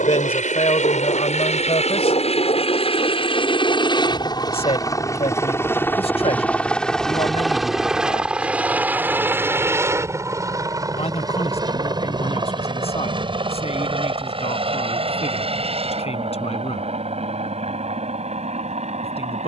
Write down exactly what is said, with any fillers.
Venza failed in her unknown purpose. It said carefully, "This treasure, you are needed." Either Coniston or anyone else was inside, seeing Anita's dark-robed figure, which came into my room.